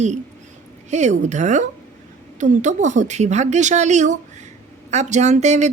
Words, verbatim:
हे उद्धव, तुम तो बहुत ही भाग्यशाली हो। आप जानते हैं